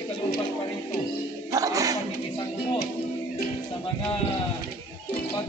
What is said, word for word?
Kalupas pa rito ang pagkikisangkot sa mga pag